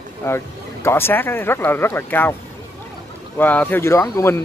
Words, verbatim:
uh, cọ sát ấy, rất là rất là cao. Và theo dự đoán của mình